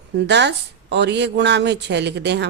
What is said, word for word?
दस और ये गुणा में छः लिख दें हम।